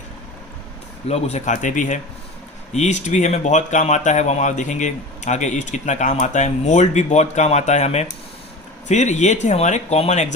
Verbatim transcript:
लोग उसे खाते भी है। ईस्ट भी हमें बहुत काम आता है, वो हम आप देखेंगे आगे ईस्ट कितना काम आता है। मोल्ड भी बहुत काम आता है हमें। फिर ये थे हमारे कॉमन एग्जाम्पल।